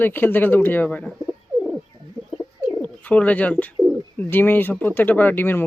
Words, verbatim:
খেলতে খেলতে উঠে যাবে পায়রা। ফুল রেজাল্ট, ডিমে সব প্রত্যেকটা পায়রা ডিমের মুখ।